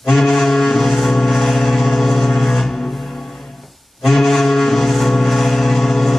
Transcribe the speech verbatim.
(no speech)